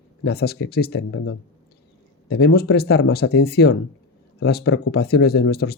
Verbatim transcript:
amenazas que existen, perdón. Debemos prestar más atención a las preocupaciones de nuestros